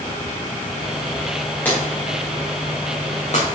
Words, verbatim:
(no speech)